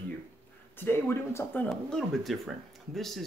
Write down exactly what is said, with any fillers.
you. Today we're doing something a little bit different. This is